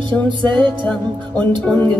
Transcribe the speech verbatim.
und seltsam und ungefähr.